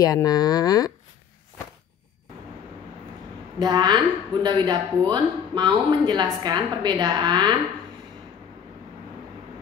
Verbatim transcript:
ya nak. Dan Bunda Wida pun mau menjelaskan perbedaan